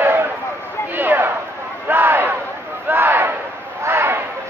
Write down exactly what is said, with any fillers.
vier, drei, zwei, eins.